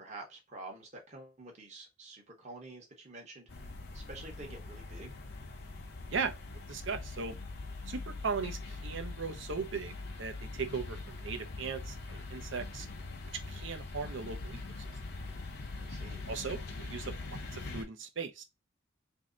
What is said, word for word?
perhaps problems that come with these super colonies that you mentioned, especially if they get really big? Yeah, let's discuss. So, super colonies can grow so big that they take over from native ants and insects, which can harm the local ecosystem. I see. Also, they use up lots of food and space.